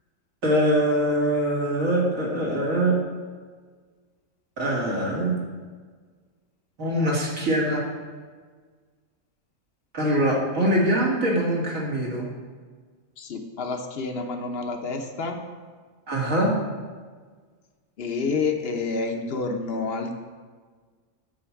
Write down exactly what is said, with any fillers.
Eee, eh, ho una schiena. Allora, ho le gambe ma non cammino. Sì, ha la schiena ma non ha la testa Ah, e eh, è intorno al